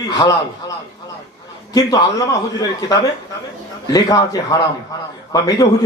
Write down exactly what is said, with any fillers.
হালাল, কিন্তু আল্লামা হুজুরের কিতাবে লেখা আছে হারাম বা মেজো হুজুর